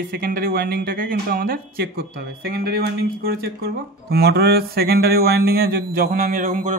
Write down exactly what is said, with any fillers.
Secondary ওয়াইন্ডিংটাকে কিন্তু আমাদের check করতে হবে। সেকেন্ডারি ওয়াইন্ডিং কী করে চেক করব? তো মোটরের সেকেন্ডারি ওয়াইন্ডিংয়ে যখন আমি এরকম করে